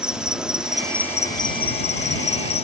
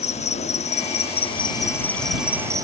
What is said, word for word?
(no speech)